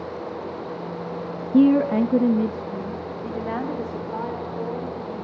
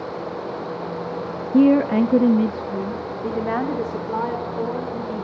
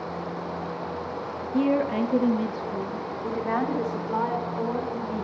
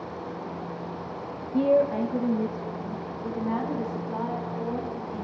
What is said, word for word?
Here, anchored in mid-stream, we demanded a supply of oil and